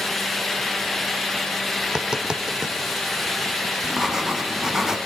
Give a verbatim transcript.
(no speech)